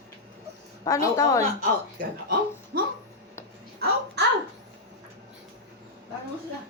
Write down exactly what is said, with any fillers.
Paano ito? Out, out, out, out, out, out. Paano mo sila?